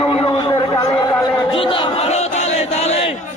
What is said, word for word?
কালে কালে